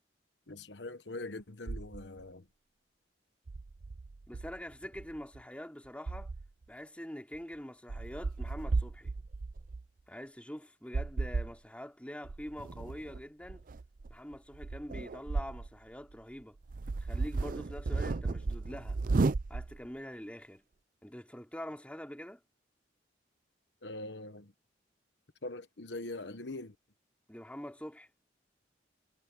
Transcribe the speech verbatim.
مسرحية قوية جدا و بس انا كان في سكه المسرحيات بصراحه، بحس ان كينج المسرحيات محمد صبحي. عايز تشوف بجد مسرحيات ليها قيمه وقويه جدا، محمد صبحي كان بيطلع مسرحيات رهيبه، تخليك برضو في نفس الوقت انت مشدود لها، عايز تكملها للاخر. انت اتفرجت له على مسرحيات قبل كده؟ آه، اتفرجت زي لمين؟ لمحمد صبحي.